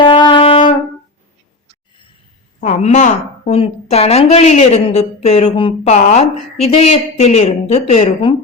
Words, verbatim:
அம்மா, உன் தனங்களிலிருந்து பெருகும் பால் இதயத்திலிருந்து பெருகும்